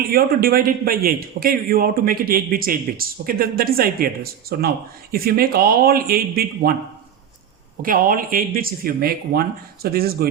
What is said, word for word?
you have to divide it by eight. Okay, you have to make it eight bits, eight bits. Okay, that, that is I P address. So now if you make all eight bit one, okay, all eight bits if you make one, so this is going